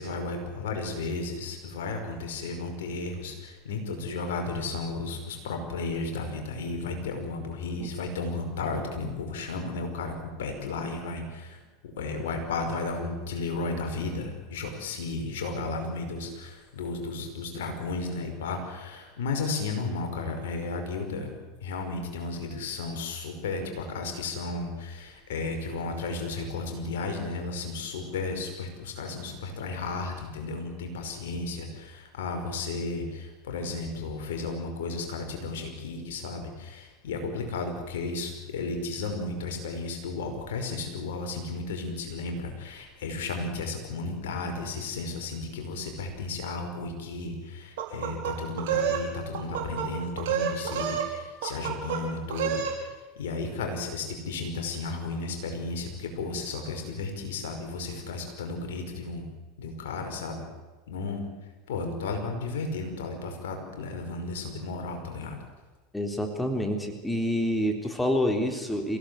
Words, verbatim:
vai várias vezes, vai acontecer, vão ter erros. Nem todos os jogadores são os, os pro players da vida aí, vai ter alguma burrice, vai ter um lantardo, que nem o povo chama, né? O cara com o pet lá e vai, é, o iPad vai dar um Leroy da vida, joga, se jogar lá no meio dos, dos, dos, dos dragões, né? E pá. Mas assim, é normal, cara. É, a guilda realmente tem umas guildas que são super, tipo as que são, é, que vão atrás dos recordes mundiais, né? Elas são super, super, os caras são super tryhard, entendeu? Não tem paciência. Ah, você, por exemplo, fez alguma coisa, os caras te dão check-in, sabe? E é complicado porque isso elitiza muito a experiência do WoW, porque a essência do WoW, assim, que muita gente se lembra, é justamente essa comunidade, esse senso, assim, de que você pertence a algo e que é, tá todo mundo ali, tá todo mundo aprendendo, todo mundo se, se ajudando, tudo. E aí, cara, esse tipo de gente, assim, arruina a experiência, porque, pô, você só quer se divertir, sabe? Você ficar escutando o grito de um, de um cara, sabe? Não... Pô, eu não tô ali pra me divertir, não tô ali pra ficar levando lição de moral, tá ligado? Exatamente. E tu falou isso, e